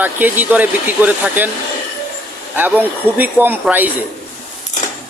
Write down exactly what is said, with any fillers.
KG দরে বিক্রি করে থাকেন এবং খুবই কম প্রাইসে।